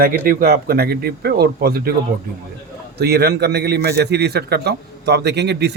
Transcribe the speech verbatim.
Negative का आपका negative पे और पॉजिटिव का पॉजिटिव पे। तो ये रन करने के लिए मैं जैसे ही रीसेट करता हूँ तो आप देखेंगे डीसी